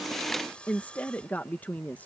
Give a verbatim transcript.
Instead, it got between his